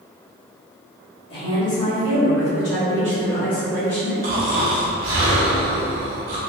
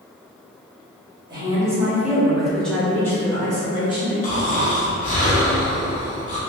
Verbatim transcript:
The hand is my feeler with which I reach through isolation.